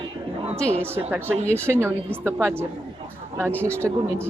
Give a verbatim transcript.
dzieje się, także jesienią i w listopadzie. No a dzisiaj szczególnie